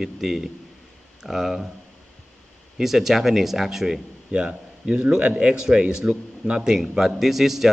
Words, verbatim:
the uh, he's a Japanese actually. Yeah, you look at the X-ray, it look nothing, but this is just